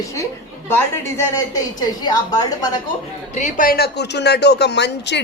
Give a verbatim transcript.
bird design అయితే ఇచ్చేసి ఆ బర్డ్ మనకు ట్రీ పైన కూర్చున్నట్టు ఒక మంచి